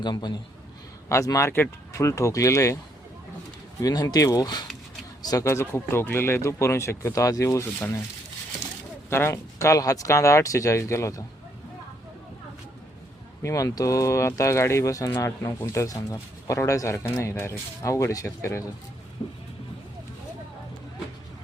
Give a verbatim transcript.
Company आज market फुल ठोकलेलं आहे. विनंती आहे भाऊ, सकाळचं खूप ठोकलेलं आहे, दुपारून शक्यतो आज येऊ सुद्धा नाही, कारण काल हाच कांदा आठशे चाळीस गेला होता. मी म्हणतो आता गाडी बसून आठ नऊ क्विंटल समजा परवडायसारखं नाही, डायरेक्ट अवघड आहे शेतकऱ्याचं.